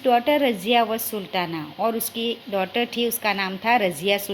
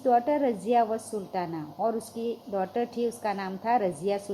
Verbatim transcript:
daughter Razia व सुल्ताना और उसकी डॉटर थी, उसका नाम था रज़िया